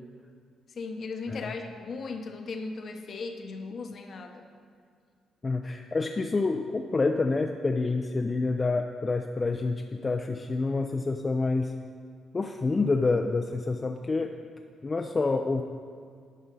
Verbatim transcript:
Sim, eles não interagem né? muito, não tem muito efeito de luz nem nada. Aham. Acho que isso completa, né, a experiência ali, né, dá, traz para a gente que está assistindo uma sensação mais profunda da, da sensação, porque não é só